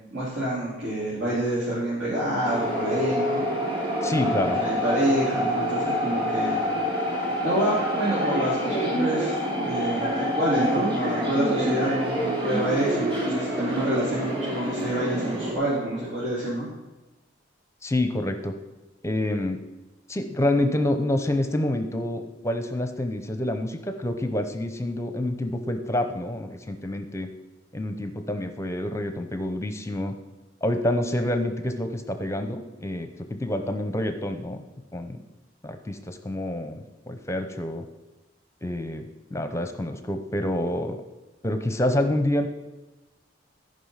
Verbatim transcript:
muestran que el baile debe ser bien pegado por ahí, ¿no? Sí, claro. Entre pareja, ¿no? Entonces como que no va, bueno, por las costumbres eh, actuales, ¿no? La actual sociedad no, no prueba eso, entonces también lo relaciona mucho con ese baile sensual, como se podría decir, ¿no? Sí, correcto. Em, sí, realmente no, no sé en este momento cuáles son las tendencias de la música. Creo que igual sigue siendo, en un tiempo fue el trap, ¿no? Recientemente, en un tiempo también fue el reggaetón, pegó durísimo. Ahorita no sé realmente qué es lo que está pegando. Eh, creo que igual también reggaetón, ¿no? Con artistas como o el Fercho, eh, la verdad desconozco, pero, pero quizás algún día